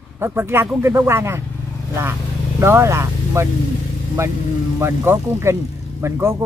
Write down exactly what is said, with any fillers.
Phật Phật ra cuốn kinh Pháp Hoa nè, là đó là mình mình mình có cuốn kinh, mình có